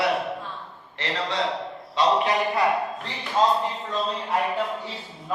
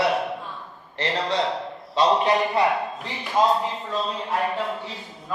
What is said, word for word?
ए number बाबू क्या लिखा है? Which of the following item is